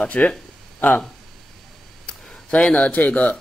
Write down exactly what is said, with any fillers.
值啊。所以呢，这个